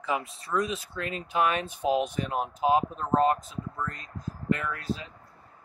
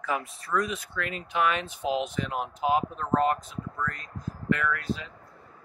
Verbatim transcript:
comes through the screening tines, falls in on top of the rocks and debris, buries it,